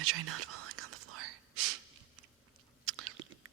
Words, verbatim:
I try not falling on the floor.